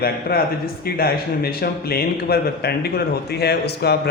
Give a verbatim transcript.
vector आता है जिसकी डायरेक्शन हमेशा प्लेन के ऊपर परपेंडिकुलर होती है, उसको आप